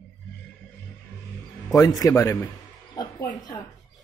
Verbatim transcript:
Coins के बारे में। अब कॉइन्स, हाँ